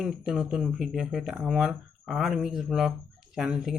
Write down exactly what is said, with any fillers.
নিত্য নতুন ভিডিও পেতে আমার আর মিক্স ব্লগ চ্যানেলটিকে